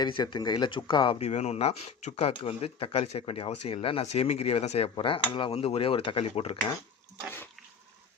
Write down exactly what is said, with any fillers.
Gravy சேர்த்துங்க. இல்லை சுக்கா அப்படி வேணும்னா சுக்காவுக்கு வந்து தக்காளி சேர்க்க வேண்டிய அவசியம் இல்லை. நான் செமி கிரேவி தான் செய்ய போகிறேன், அதனால் வந்து ஒரே ஒரு தக்காளி போட்டிருக்கேன்.